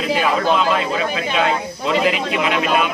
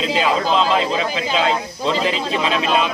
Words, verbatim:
அவள் மாமாய் உறப்பெற்றாய் ஒருதறிக்கு மனமில்லாமல்